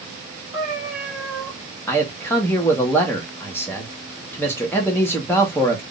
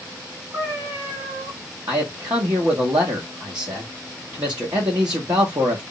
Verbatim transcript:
"I have come here with a letter," I said, "to Mister Ebenezer Balfour of